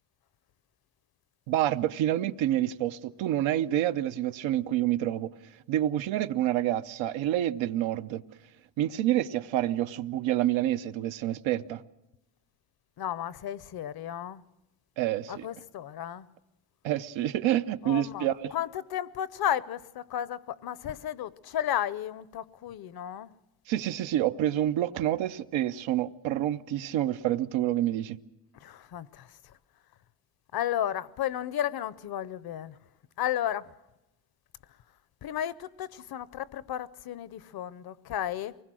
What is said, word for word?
Barb, finalmente mi hai risposto. Tu non hai idea della situazione in cui io mi trovo. Devo cucinare per una ragazza e lei è del nord. Mi insegneresti a fare gli ossobuchi alla milanese, tu che sei un'esperta? No, ma sei serio? Eh A sì, quest'ora? eh sì, mi Oh, ma dispiace. quanto tempo c'hai per sta cosa qua? Ma sei seduto? Ce l'hai un taccuino? Sì, sì, sì, sì, ho preso un block notice e sono prontissimo per fare tutto quello che mi dici. Fantastico. Allora, poi non dire che non ti voglio bene. Allora, prima di tutto ci sono tre preparazioni di fondo, ok?